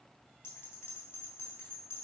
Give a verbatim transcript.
(no speech)